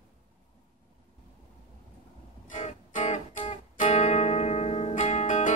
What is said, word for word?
(no speech)